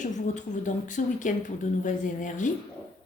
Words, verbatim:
Je vous retrouve donc ce week-end pour de nouvelles énergies.